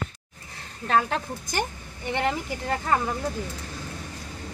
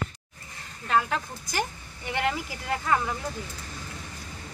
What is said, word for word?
ডালটা ফুটছে, এবার আমি কেটে রাখা আমড়াগুলো দিয়ে দেব।